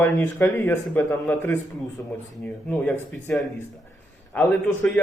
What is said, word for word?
В шкалі я себе там на три з плюсом оцінюю, ну, як спеціаліста. Але то, що я